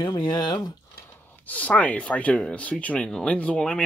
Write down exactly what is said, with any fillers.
Here we have Sci Fighters featuring Lindsay Lemon.